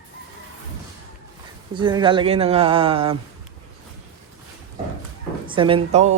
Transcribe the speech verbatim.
Kasi naglalagay ng uh, semento